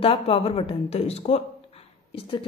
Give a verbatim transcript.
the power button, तो इसको इस तरीके